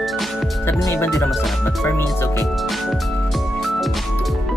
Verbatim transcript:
Sabi ng iba hindi na masarap, but for me it's okay.